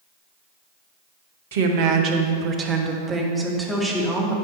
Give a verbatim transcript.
She imagined pretended things until she almost